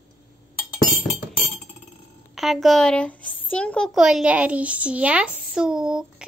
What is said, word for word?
Agora, cinco colheres de açúcar.